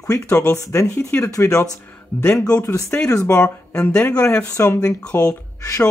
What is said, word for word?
quick toggles, then hit here the three dots, then go to the status bar, and then you're gonna have something called show